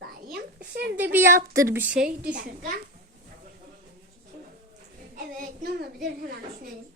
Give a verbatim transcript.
Dayım. Şimdi bir yaptır bir şey düşün. Evet, ne olabilir hemen düşünelim.